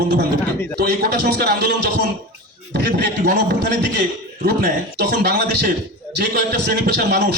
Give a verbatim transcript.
বন্ধু বান্ধবকে। তো এই কোটা সংস্কার আন্দোলন যখন ধীরে ধীরে একটি গণ অভ্যুত্থানের দিকে রূপ নেয়, তখন বাংলাদেশের যে কয়েকটা শ্রেণী পেশার মানুষ